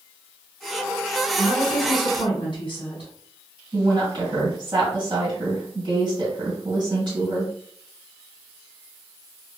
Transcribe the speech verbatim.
"What a disappointment," he said. He went up to her, sat beside her, gazed at her, listened to her.